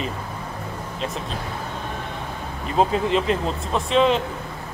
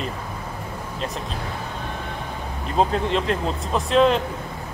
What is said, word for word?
Essa aqui. E vou, eu pergunto, se você